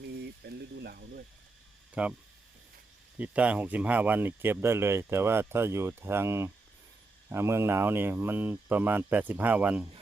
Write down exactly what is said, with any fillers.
มีเป็นฤดูหนาวด้วยครับที่ใต้หกสิบห้าวันนี่เก็บได้เลยแต่ว่าถ้าอยู่ทางเมืองหนาวนี่มันประมาณแปดสิบห้าวัน